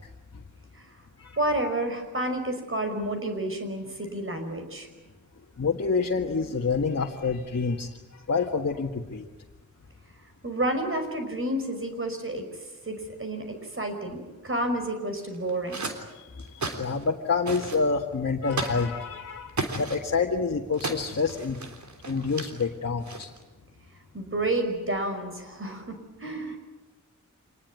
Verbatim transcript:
Whatever, panic is called motivation in city language. Motivation is running after dreams while forgetting to breathe. Running after dreams is equals to ex- ex- you know, exciting. Calm is equals to boring. Yeah, but calm is uh, mental health. But exciting is equals to stress in, induced breakdowns. Breakdowns.